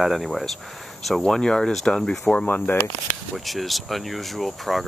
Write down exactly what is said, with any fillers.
anyways. So one yard is done before Monday, which is unusual progress.